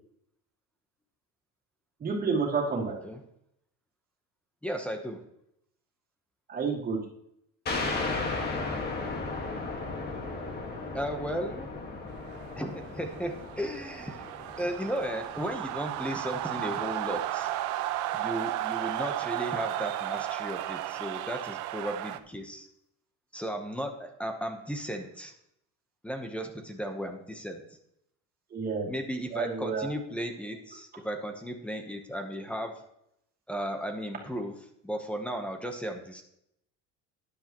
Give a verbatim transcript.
Do you play Mortal Kombat? Yeah? Yes, I do. Are you good? Uh, well, uh, you know, eh, when you don't play something a whole lot, you you will not really have that mastery of it. So that is probably the case. So I'm not. I'm, I'm decent. Let me just put it that way. I'm decent. Yeah. Maybe if I And uh, continue playing it, if I continue playing it, I may have, uh, I may improve. But for now, I'll just say I'm this.